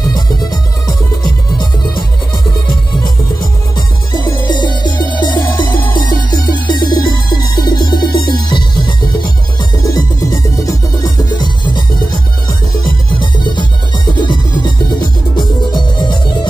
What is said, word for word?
(no speech)